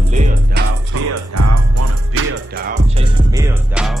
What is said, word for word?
Live, dog, build, dog, wanna build, dog, chasing meal, dog.